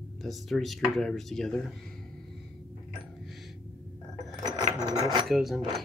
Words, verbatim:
That's three screwdrivers together. And this goes into